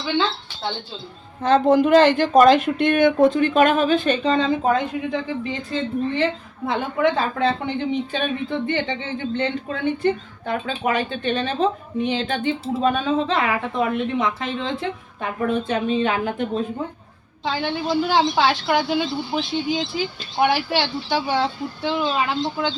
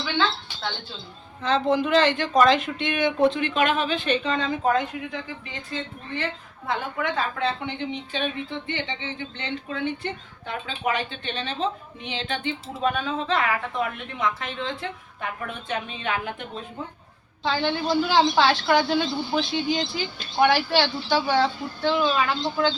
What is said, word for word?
হবে না, তাহলে চলুন। হ্যাঁ বন্ধুরা, এই যে কড়াইশুঁটির কচুরি করা হবে, সেই কারণে আমি কড়াইশুঁটিটাকে বেছে ধুয়ে ভালো করে তারপরে এখন এই যে মিক্সচারের ভিতর দিয়ে এটাকে এই যে ব্লেন্ড করে নিচ্ছি, তারপরে কড়াইতে তেলে নেব, নিয়ে এটা দিয়ে পুর বানানো হবে। আর আটা তো অলরেডি মাখাই রয়েছে, তারপরে হচ্ছে আমি রান্নাতে বসবো। ফাইনালি বন্ধুরা, আমি পায়েস করার জন্য দুধ বসিয়ে দিয়েছি কড়াইতে, দুধটা ফুটতেও আরম্ভ করে